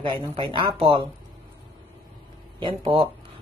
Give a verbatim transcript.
Gaya ng pineapple. Yan po.